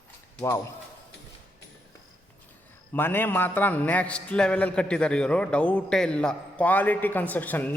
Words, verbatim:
Wow, ಮನೆ ಮಾತ್ರ next ಲೆವೆಲಲ್ಲಿ ಕಟ್ಟಿದ್ದಾರೆ ಇವರು, ಡೌಟೇ ಇಲ್ಲ. Quality construction.